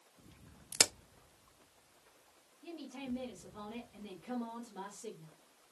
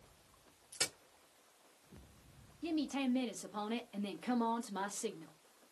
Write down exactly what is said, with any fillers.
Give me ten minutes upon it, and then come on to my signal.